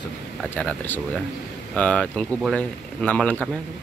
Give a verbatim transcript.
acara tersebut ya. Uh, Tungku boleh nama lengkapnya?